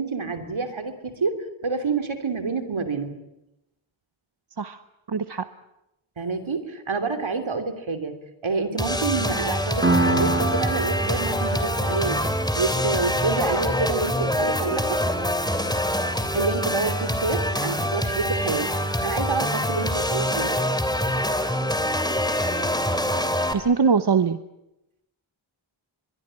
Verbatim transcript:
انت معديه في حاجات كتير ويبقى في مشاكل ما بينك وما بينه. صح، عندك حق. فاهماكي؟ انا برك عايزه اقول لك حاجه، آه انت ممكن بس يمكن اوصل لي